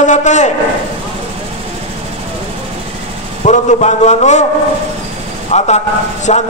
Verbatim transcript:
जात आहे. परंतु बांधवांनो, आता शांत